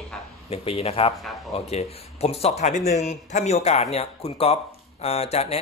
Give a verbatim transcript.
ครับหนึ่งปีนะครับโอเคผมสอบถามนิดนึงถ้ามีโอกาสเนี่ยคุณก๊อฟจะแนะ